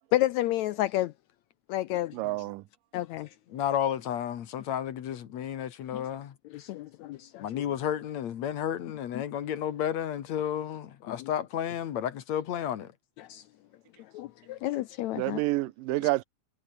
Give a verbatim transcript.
But doesn't mean it's like a like a So okay. not all the time. Sometimes it could just mean that you know uh, my knee was hurting and it's been hurting and it ain't gonna get no better until I stop playing, but I can still play on it. Isn't true what That happened. means they got